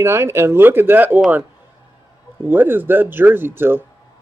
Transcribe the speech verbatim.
And look at that one. What is that jersey to?